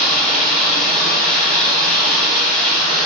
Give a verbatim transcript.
(no speech)